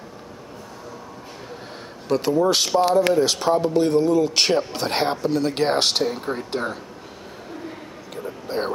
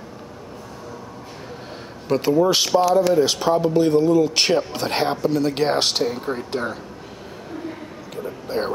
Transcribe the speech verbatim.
But the worst spot of it is probably the little chip that happened in the gas tank right there. Get it there.